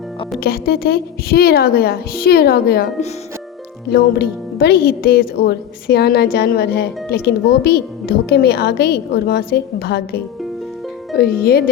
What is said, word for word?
और कहते थे शेर आ गया, शेर आ गया। लोमड़ी बड़ी ही तेज़ और सियाना जानवर है, लेकिन वो भी धोखे में आ गई और वहाँ से भाग गई। और ये